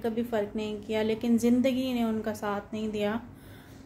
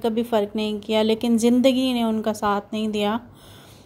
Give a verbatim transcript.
कभी फ़र्क नहीं किया, लेकिन ज़िंदगी ने उनका साथ नहीं दिया।